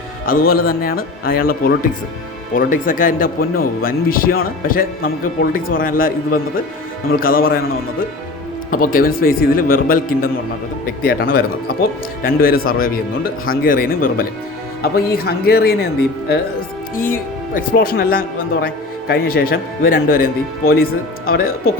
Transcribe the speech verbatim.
അതുപോലെ തന്നെയാണ് അയാളുടെ പൊളിറ്റിക്സ് പൊളിറ്റിക്സൊക്കെ എൻ്റെ പൊന്നോ വൻ വിഷയമാണ്. പക്ഷേ നമുക്ക് പൊളിറ്റിക്സ് പറയാനല്ല ഇത് വന്നത്, നമ്മൾ കഥ പറയാനാണ് വന്നത്. അപ്പോൾ കെവിൻ സ്പേസി ഇതിൽ വെർബൽ കിൻഡ് എന്ന് പറഞ്ഞ വ്യക്തിയായിട്ടാണ് വരുന്നത്. അപ്പോൾ രണ്ടുപേരും സർവൈവ് ചെയ്യുന്നുണ്ട്, ഹംഗേറിയനും വെർബലും. അപ്പോൾ ഈ ഹംഗേറിയനെ എന്ത് ചെയ്യും, ഈ എക്സ്പ്ലോഷൻ എല്ലാം എന്താ പറയുക കഴിഞ്ഞ ശേഷം ഇവർ രണ്ടുപേരും എന്ത് ചെയ്യും, പോലീസ് അവരെ പൊക്കും.